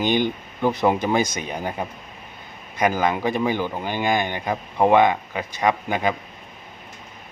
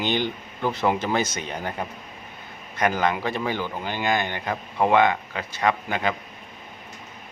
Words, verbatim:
นี้รูปทรงจะไม่เสียนะครับแผ่นหลังก็จะไม่หลุดออกง่ายๆนะครับเพราะว่ากระชับนะครับ